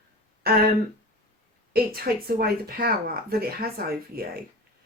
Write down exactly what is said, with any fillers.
um, it takes away the power that it has over you.